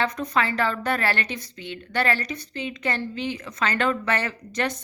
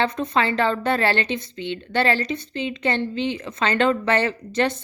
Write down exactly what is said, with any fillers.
have to find out the relative speed. The relative speed can be find out by just